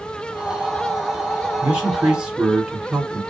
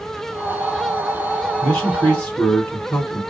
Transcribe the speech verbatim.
Mission Creek Spur can help improve